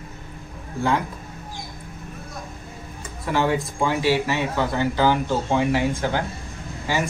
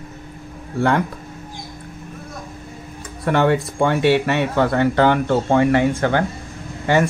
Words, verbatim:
lamp. So now it's zero point eight nine, it was, and turned to zero point nine seven, hence